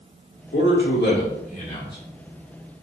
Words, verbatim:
Quarter to eleven, he announced.